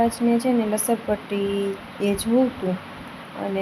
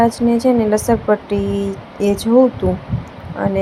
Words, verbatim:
આજને છે ને લસરપટ્ટી એ જોઉં તું અને